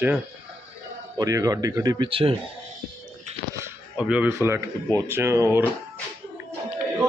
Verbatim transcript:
हैं और ये गाड़ी खड़ी पीछे। अभी अभी फ्लैट पे पहुंचे हैं और